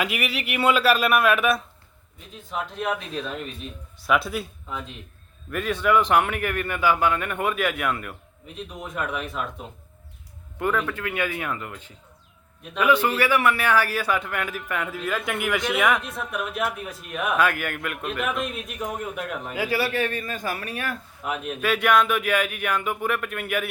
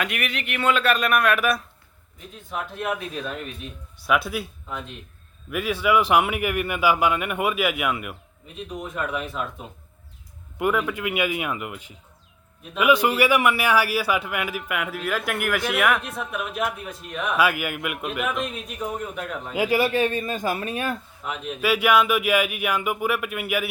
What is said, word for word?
ਹਾਂਜੀ ਵੀਰ ਜੀ, ਕੀ ਮੁੱਲ ਕਰ ਲੈਣਾ ਵੈਟ ਦਾ? ਵੀਰ ਜੀ ਸੱਠ ਹਜ਼ਾਰ ਦੀ ਦੇ ਦਾਂਗੇ ਵੀਰ ਜੀ। ਸੱਠ ਦੀ? ਹਾਂਜੀ ਵੀਰ ਜੀ, ਚਲੋ ਸਾਹਮਣੇ ਕੇ ਵੀਰ ਨੇ ਦਸ ਬਾਰਾਂ ਦਿਨ ਹੋਰ ਜਾਇਜ਼ ਜਾਣ ਦਿਓ ਵੀਰ ਜੀ। ਦੋ ਛੱਡ ਦਾਂਗੇ ਸੱਠ ਤੋਂ, ਪੂਰੇ ਪਚਵੰਜਾ ਦੀ ਜਾਣ ਦਿਓ ਵੱਛੀ। ਚਲੋ ਸੂਗੇ ਤਾਂ ਮੰਨਿਆ ਹੈਗੀ ਆ ਸੱਠ ਪੈਂਹਠ ਦੀ ਪੈਂਹਠ ਦੀ ਵੀਰਾ, ਚੰਗੀ ਵੱਛੀ ਆ ਜੀ। ਸੱਤਰ ਹਜ਼ਾਰ ਦੀ ਵੱਛੀ ਆ। ਹੈਗੀ ਹੈਗੀ ਬਿਲਕੁਲ ਬਿਲਕੁਲ। ਤੁਸੀਂ ਵੀਰ ਜੀ ਕਹੋਗੇ ਉਦਾਂ ਕਰ ਲਾਂਗੇ। ਚਲੋ ਕਿਸੇ ਵੀਰ ਨੇ ਸਾਹਮਣੀ ਆ। ਹਾਂਜੀ ਹਾਂਜੀ ਤੇ ਜਾਣ ਦਿਓ ਜਾਇਜ਼ ਹੀ ਜਾਣ ਦਿਓ, ਪੂਰੇ ਪਚਵੰਜਾ ਦੀ।